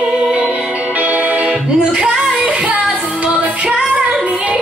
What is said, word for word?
向かい風もだから